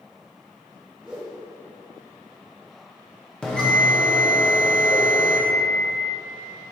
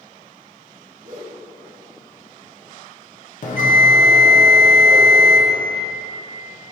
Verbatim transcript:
(no speech)